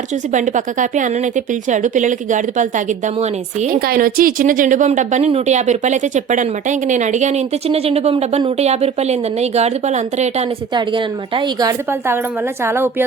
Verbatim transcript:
చూసి బండి పక్క కాపి అన్ననైతే పిలిచాడు పిల్లలకి గాడిద పాలు తాగిద్దాము అనేసి. ఇంకా ఆయన వచ్చి ఈ చిన్న జెండు బామ్ డబ్బాని నూట యాభై రూపాయలు అయితే చెప్పాడు అనమాట. ఇంకా నేను అడిగాను ఇంత చిన్న జెండు బామ్ డబ్బా నూట యాభై రూపాయలు ఏందన్నా ఈ గాడిద పాలు అంత రేటా అనేసి అయితే అడిగాను అనమాట. ఈ గాడిద పాలు తాగడం వల్ల చాలా ఉపయోగం